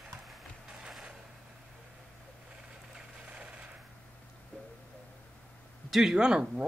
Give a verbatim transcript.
Dude, you're on a roll.